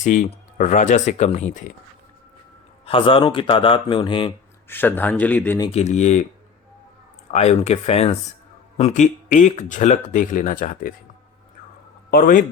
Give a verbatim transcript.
किसी राजा से कम नहीं थे। हज़ारों की तादाद में उन्हें श्रद्धांजलि देने के लिए आए उनके फैंस उनकी एक झलक देख लेना चाहते थे। और वहीं